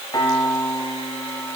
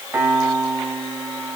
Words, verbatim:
(no speech)